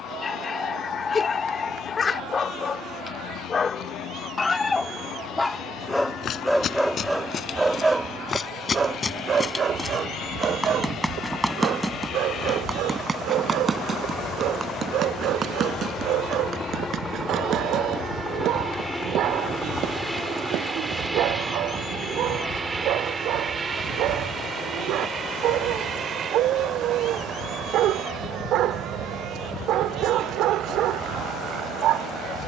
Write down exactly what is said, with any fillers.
(no speech)